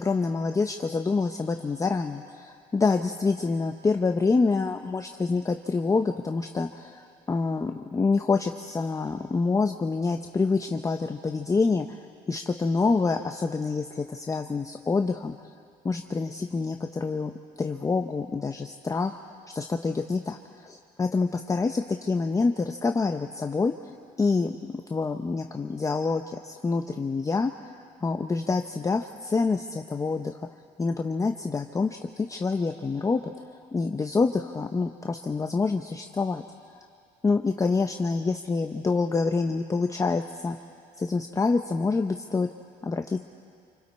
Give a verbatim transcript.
огромная молодец, что задумалась об этом заранее. Да, действительно, в первое время может возникать тревога, потому что э, не хочется мозгу менять привычный паттерн поведения, и что-то новое, особенно если это связано с отдыхом, может приносить некоторую тревогу, даже страх, что что-то идет не так. Поэтому постарайся в такие моменты разговаривать с собой и в неком диалоге с внутренним «я» убеждать себя в ценности этого отдыха и напоминать себе о том, что ты человек, а не робот, и без отдыха ну, просто невозможно существовать. Ну и, конечно, если долгое время не получается с этим справиться, может быть, стоит обратить